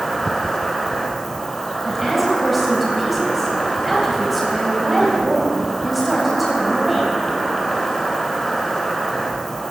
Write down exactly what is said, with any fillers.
The task burst into pieces. Counterfeits ran away and start